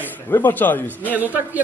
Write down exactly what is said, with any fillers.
Вибачаюсь. Ні, ну так